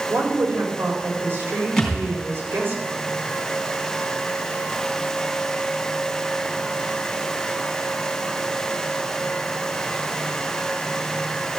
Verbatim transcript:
One would have thought that his strange dream was guesswork.